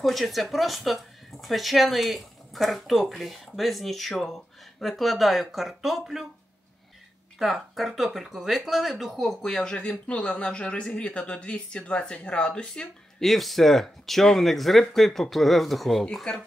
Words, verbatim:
Хочеться просто печеної картоплі, без нічого. Викладаю картоплю. Так, картопельку виклали, духовку я вже вімкнула, вона вже розігріта до двісті двадцять градусів. І все, човник з рибкою попливе в духовку. І кар...